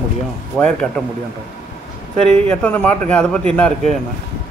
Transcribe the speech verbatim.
முடியும், ஒயர் கட்ட முடியுன்றது. சரி எத்தனை மாட்டுங்க, அதை பற்றி என்ன இருக்குன்னு.